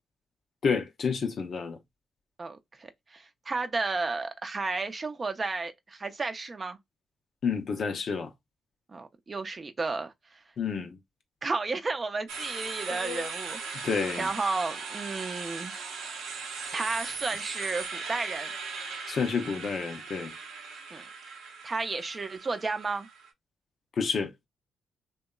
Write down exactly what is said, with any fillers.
对，真实存在的。OK，他的还生活在还在世吗？嗯，不再是了。哦，又是一个嗯，考验我们记忆力的人物。然对，后，嗯，他算是古代人。算是古代人。对，嗯，他也是作家吗？不是。